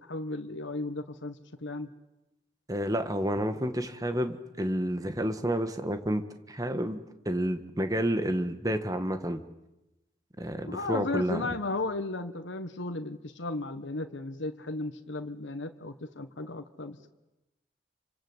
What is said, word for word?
حابب الاي اي والداتا ساينس بشكل عام؟ آه لا، هو انا ما كنتش حابب الذكاء الاصطناعي، بس انا كنت حابب المجال الداتا عامة، آه اه بفروعه الذكاء كلها. الصناعي ما هو الا انت فاهم شغل بتشتغل مع البيانات، يعني ازاي تحل مشكله بالبيانات او تفهم حاجه اكتر بس